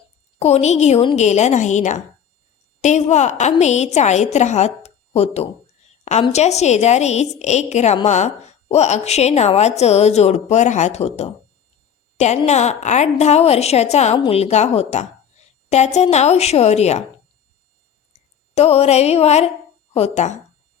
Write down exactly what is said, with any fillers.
कोणी घेऊन गेलं नाही ना. तेव्हा आम्ही चाळीत राहत होतो. आमच्या शेजारीच एक रमा व अक्षय नावाचं जोडपं राहत होतं. त्यांना आठ दहा वर्षाचा मुलगा होता. त्याचं नाव शौर्य. तो रविवार होता.